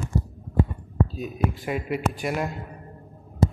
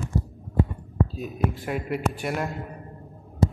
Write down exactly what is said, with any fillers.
ये एक साइड पे किचन है।